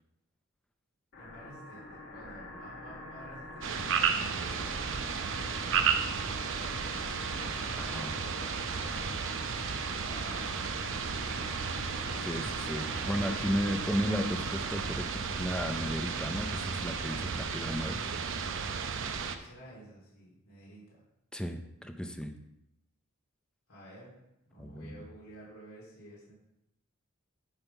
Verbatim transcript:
Sí, sí, sí. Bueno, aquí me pone la respuesta correcta, la nederita, ¿no? Que esa es la que dice la piedra madre. Será esa, sí, nederita. Sí, creo que sí. A ver, A voy a ver. googlearlo a ver si ese.